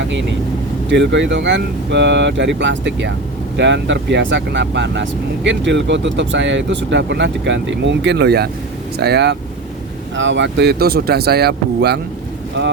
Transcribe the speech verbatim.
kaki ini. Delco itu kan e, dari plastik ya, dan terbiasa kena panas. Mungkin delco tutup saya itu sudah pernah diganti, mungkin loh ya. Saya e, waktu itu sudah saya buang